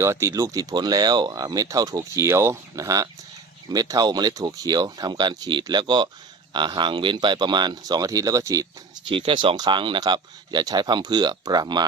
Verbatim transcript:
ว่าติดลูกติดผลแล้วเม็ดเท่าถั่วเขียวนะฮะเม็ดเท่าเมล็ดถั่วเขียวทำการฉีดแล้วก็ห่างเว้นไปประมาณสองอาทิตย์แล้วก็ฉีดฉีดแค่สองครั้งนะครับอย่าใช้พร่ำเพรื่อประมาณ